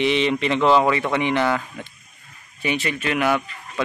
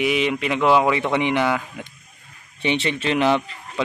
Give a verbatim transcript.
Yung pinagawa ko rito kanina, change and tune up.